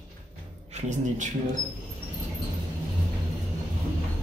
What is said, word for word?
Schließen die Tür.